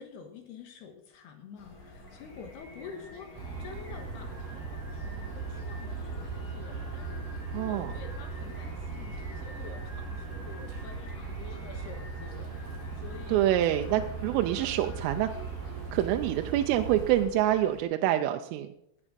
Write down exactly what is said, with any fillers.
有一点手残嘛，所以我倒不会说真的把它当成一个创作，我对它很感兴趣，所以我尝试过非常多的手作，所以对，那如果你是手残，那可能你的推荐会更加有这个代表性。